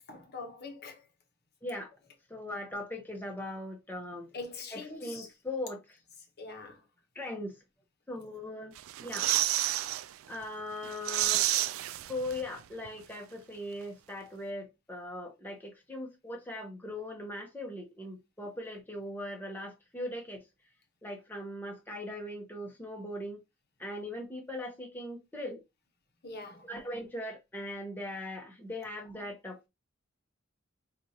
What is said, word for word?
topic. Yeah, so our topic is about um, extreme Extremes. sports Yeah. trends. So, yeah, uh, so yeah, like I would say is that with uh, like extreme sports have grown massively in popularity over the last few decades, like from uh, skydiving to snowboarding, and even people are seeking thrill, Yeah. adventure, and uh, they have that uh,